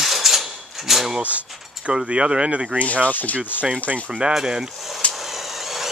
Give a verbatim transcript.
And then we'll go to the other end of the greenhouse and do the same thing from that end.